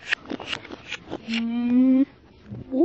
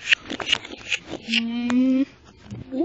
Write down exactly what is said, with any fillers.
Mm.